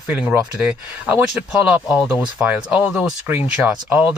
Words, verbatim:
feeling rough today, I want you to pull up all those files, all those screenshots, all